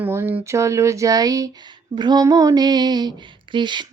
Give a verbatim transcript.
মন চলো যাই ভ্রমণে কৃষ্ণ